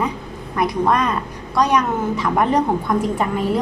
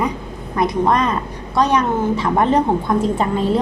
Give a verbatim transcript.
หมายถึงว่าก็ยังถามว่าเรื่องของความจริงจังในเรื่อง